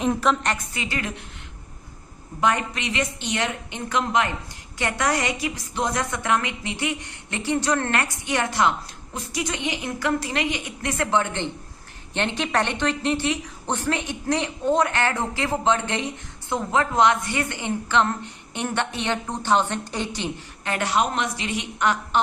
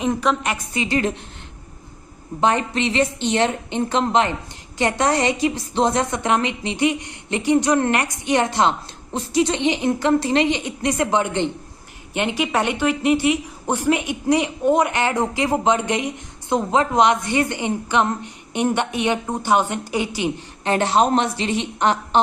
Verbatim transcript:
Income exceeded bye previous year income by, कहता है कि दो हज़ार सत्रह में इतनी थी, लेकिन जो नेक्स्ट ईयर था उसकी जो ये इनकम थी ना ये इतने से बढ़ गई, यानी कि पहले तो इतनी थी उसमें इतने और ऐड होके वो बढ़ गई। So what was his income in the year two thousand eighteen and how much did he